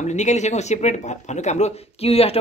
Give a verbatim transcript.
हामीले निकालिसक्यौं सेपरेट भनेको हाम्रो क्यू